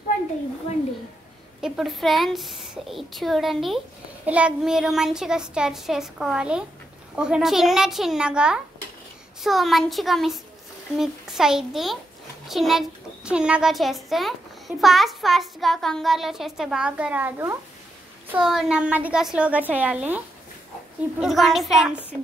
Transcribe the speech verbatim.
ఇవ్వండి ఇవ్వండి ఇప్పుడు ఫ్రెండ్స్ చూడండి ఇలా మీరు మంచిగా స్టర్ చేసుకోవాలి చిన్న చిన్నగా సో మంచిగా మిక్స్ మిక్స్ అయ్యిద్ది చిన్న చిన్నగా చేస్తే ఫాస్ట్ ఫాస్ట్గా కంగారులో చేస్తే బాగా రాదు సో నెమ్మదిగా స్లోగా చేయాలి ఇదిగోండి ఫ్రెండ్స్